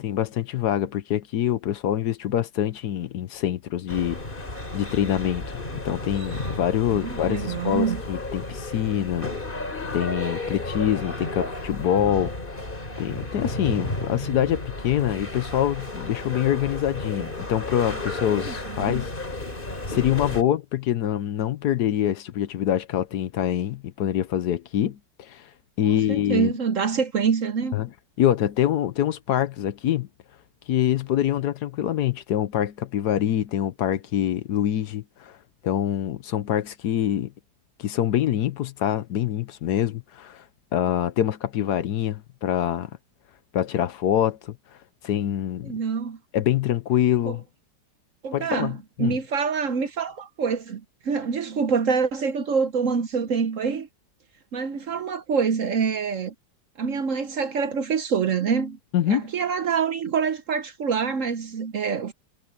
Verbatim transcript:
tem bastante vaga, porque aqui o pessoal investiu bastante em, em centros de, de treinamento. Então tem vários, várias escolas que tem piscina, tem atletismo, tem campo de futebol, tem, tem assim, a cidade é pequena e o pessoal deixou bem organizadinho. Então para os seus pais seria uma boa, porque não, não perderia esse tipo de atividade que ela tem em Itaém e poderia fazer aqui. Com E, certeza, dá sequência, né? aham. E outra, tem, um, tem uns parques aqui que eles poderiam entrar tranquilamente. Tem o Parque Capivari, tem o Parque Luigi. Então, são parques que, que são bem limpos, tá? Bem limpos mesmo. Ah, tem umas capivarinha para para tirar foto. Tem, Legal. é bem tranquilo. Ô, Pode falar. Gá, Hum. me fala, me fala uma coisa. Desculpa, tá? Eu sei que eu tô tomando seu tempo aí, mas me fala uma coisa. É, a minha mãe sabe que ela é professora, né? Uhum. Aqui ela dá aula em colégio particular, mas é,